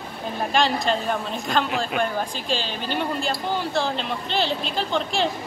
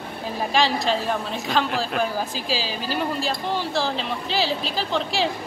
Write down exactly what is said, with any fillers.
en la cancha, digamos, en el campo de juego. Así que vinimos un día juntos, le mostré, le expliqué el porqué.